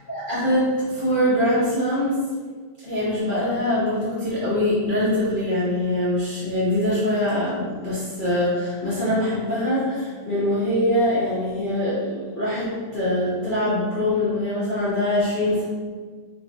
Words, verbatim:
أخدت four Grand Slams. هي مش بقالها برضو كتير قوي relatively، يعني هي مش هي جديدة شوية، بس بس أنا بحبها من وهي يعني هي راحت تلعب برو من وهي مثلا عندها عشرين